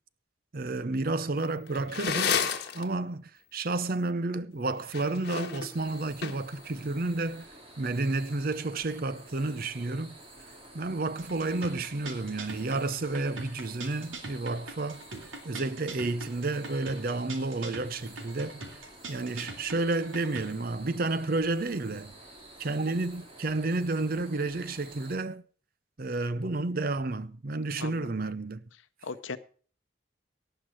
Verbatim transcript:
e, miras olarak bırakırdım. Ama şahsen ben bir vakıfların da Osmanlı'daki vakıf kültürünün de medeniyetimize çok şey kattığını düşünüyorum. Ben vakıf olayını da düşünürdüm yani yarısı veya bir cüzünü bir vakfa özellikle eğitimde böyle devamlı olacak şekilde yani şöyle demeyelim ha bir tane proje değil de kendini kendini döndürebilecek şekilde e, bunun devamı ben düşünürdüm herhalde. O